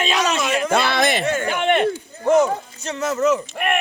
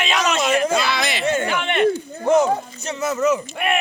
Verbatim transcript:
ရတော့ရှိတယ်ဒါပဲဒါပဲကိုရှင်းမဘရို